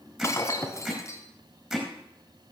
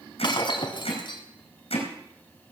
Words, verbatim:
(no speech)